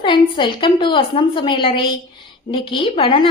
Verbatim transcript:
Friends, welcome to வசனம் சமையலறை. இன்னைக்கு பனானா